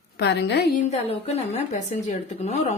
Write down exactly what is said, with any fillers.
பாருங்க இந்த அளவுக்கு நம்ம பிசைஞ்சு எடுத்துக்கணும்.